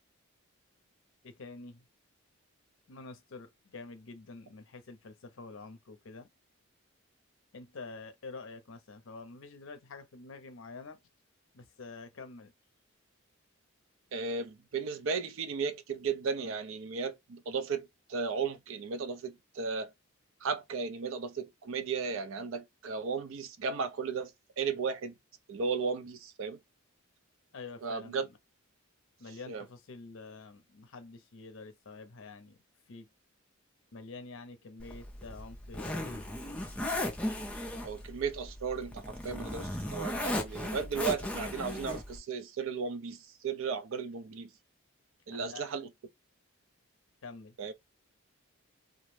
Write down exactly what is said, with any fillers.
ايه تاني؟ مانستر جامد جدا من حيث الفلسفة والعمق وكده. انت ايه رأيك مثلا؟ فهو مفيش دلوقتي حاجة في دماغي معينة، بس آه، كمل. آه، بالنسبة لي في انميات كتير جدا، يعني انميات اضافت آه، عمق، انميات اضافت آه، حبكة، انميات اضافت كوميديا. يعني عندك وان بيس جمع كل ده في قالب واحد اللي هو الوان بيس، فاهم؟ ايوه فعلا. فبجد مليان تفاصيل آه، محدش يقدر يستوعبها يعني. في مليان يعني كمية آه، عمق رهيب. هو كمية أسرار أنت حرفيا ما تقدرش تستوعبها. يعني لغاية دلوقتي إحنا قاعدين عاوزين نعرف قصة سر الون بيس، سر أحجار البونجريف، على الأسلحة الأسطورية، كمل. فاهم؟